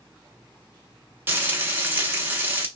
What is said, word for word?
(no speech)